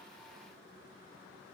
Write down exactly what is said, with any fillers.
(no speech)